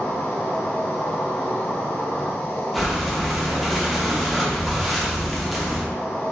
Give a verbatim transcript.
(no speech)